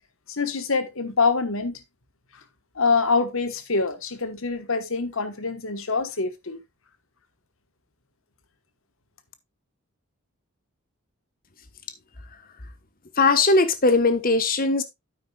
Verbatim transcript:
Since she said empowerment uh, outweighs fear, she concluded by saying confidence ensures safety. Fashion experimentations